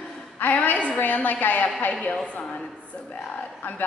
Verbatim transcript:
I always ran like I have high heels on. It's so bad. I'm bad.